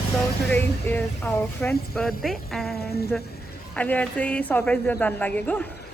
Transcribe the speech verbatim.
So today is our friend's birthday and আমি আজ এই সারপ্রাইজ দিয়ে দান লাগে গো